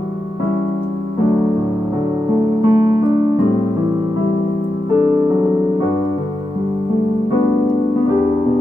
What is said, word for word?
(no speech)